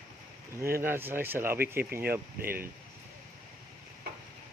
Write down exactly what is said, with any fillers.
And then, as I said, I'll be keeping you updated.